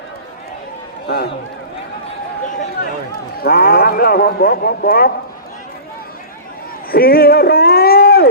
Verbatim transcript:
สามแล้วหกบกหกบกสี่ร้อย